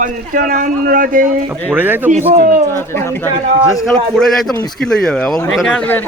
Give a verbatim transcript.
পড়ে যায় তো মুশকিল পড়ে যায় তো মুশকিল হয়ে যাবে আবার